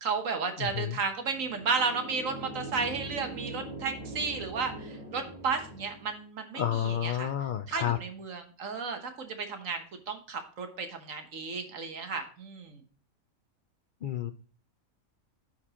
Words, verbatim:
เขาแบบว่าจอืะอฮเดิึ นทางก็ไม่มีเหมือนบ้านเราเนาะ มีรถมอเตอร์ไซค์ให้เลือก มีรถแท็กซี่ หรือว่ารถบัส อย่างเงี้ย มัน มันไมอ๋อ ่มี อย่างเงี้ยค่ะ ถ้คาอยู่รับ ในเมือง เออ ถ้าคุณจะไปทำงาน คุณต้องขับรถไปทำงานเอง อะไรอย่างเงี้ยค่ะ อืม อืม